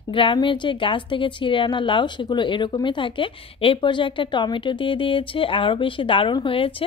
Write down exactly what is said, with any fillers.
গ্রামের যে গাছ থেকে ছিঁড়ে আনা লাউ সেগুলো এরকমই থাকে। এই পর্যায়ে একটা টমেটো দিয়ে দিয়েছে, আরও বেশি দারুণ হয়েছে।